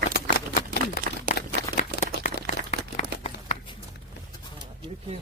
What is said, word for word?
이렇게